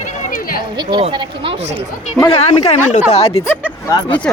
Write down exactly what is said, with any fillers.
बघा आम्ही काय म्हणलो होतं आधीच विचार